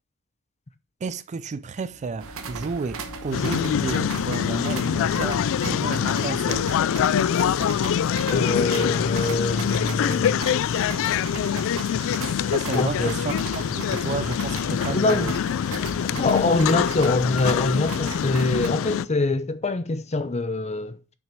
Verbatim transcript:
Est-ce que tu préfères jouer aux jeux vidéo dans un ordinateur Ça, c'est une bonne question. Et toi, je pense que c'est pas Oh, ordinateur, ordinateur, ordinateur, c'est... En fait, c'est c'est pas une question de...